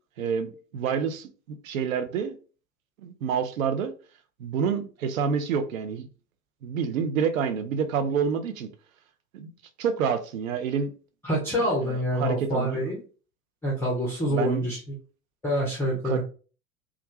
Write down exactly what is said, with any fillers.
e, wireless şeylerde, mouse'larda bunun esamesi yok yani. Bildiğin direkt aynı. Bir de kablo olmadığı için çok rahatsın ya. Elin Kaça aldın e, yani o hareket alıyor. fareyi? Yani kablosuz Ben oyuncu şey. Aşağı yukarı.